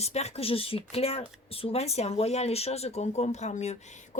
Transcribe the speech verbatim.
J'espère que je suis claire. Souvent, c'est en voyant les choses qu'on comprend mieux.